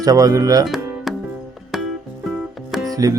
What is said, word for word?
च्या बाजूला स्लीव्ह